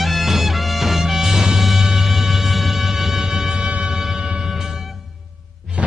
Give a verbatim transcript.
(no speech)